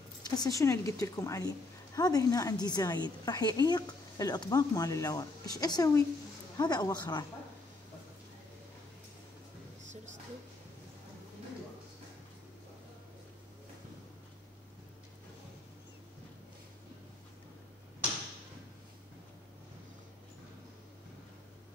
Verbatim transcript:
هسه شنو اللي قلت لكم عليه؟ هذا هنا عندي زايد راح يعيق الاطباق مال اللور. ايش اسوي؟ هذا اوخره،